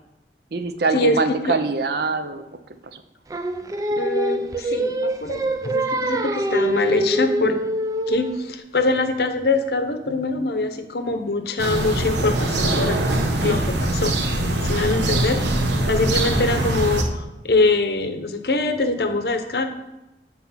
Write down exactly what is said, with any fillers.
¿Hiciste algo sí, mal de calidad o, o qué pasó? Mm, sí, pues, pues es que estaba mal hecha porque pues en la citación de descargos primero no había así como mucha, mucha información sobre lo que pasó, si me van a entender, o sea, simplemente era como, eh, no sé qué, te citamos a descargo